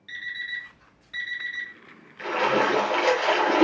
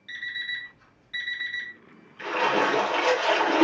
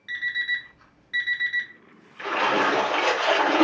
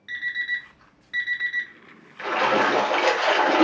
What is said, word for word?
(no speech)